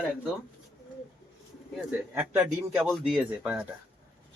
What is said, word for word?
একদম ঠিক আছে, একটা ডিম কেবল দিয়েছে পায়রাটা।